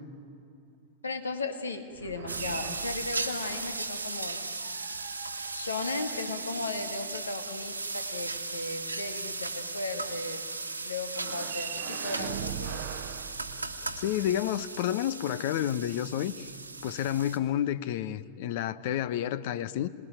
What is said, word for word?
Pero entonces, sí, sí, demasiado. O sea, a mí me gustan los animes que son como shonen, que son como de, de un protagonista que, que quiere se hace fuerte, luego comparte con. Sí, digamos, por lo menos por acá de donde yo soy, pues era muy común de que en la T V abierta y así,